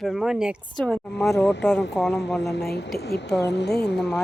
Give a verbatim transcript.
அப்புறமா நெக்ஸ்ட்டு வந்து அம்மா ரோட்டோரம் கோலம் போடலாம் நைட்டு. இப்போ வந்து இந்த மாதிரி